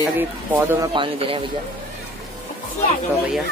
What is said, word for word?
अभी पौधों में पानी दे रहे हैं भैया। तो भैया